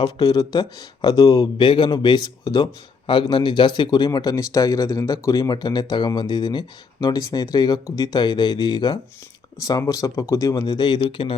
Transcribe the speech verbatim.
Soft ಇರುತ್ತೆ, ಅದು ಬೇಗನೂ ಬೇಯಿಸ್ಬೋದು. ಆಗ ನನಗೆ ಜಾಸ್ತಿ ಕುರಿ ಮಟನ್ ಇಷ್ಟ ಆಗಿರೋದ್ರಿಂದ ಕುರಿ ಮಟನ್ನೇ ತಗೊಂಬಂದಿದ್ದೀನಿ. ನೋಡಿ ಸ್ನೇಹಿತರೆ, ಈಗ ಕುದೀತಾ ಇದೆ ಇದು. ಈಗ ಸಾಂಬಾರು ಸ್ವಲ್ಪ ಕುದಿ ಬಂದಿದೆ. ಇದಕ್ಕೆ ನಾನು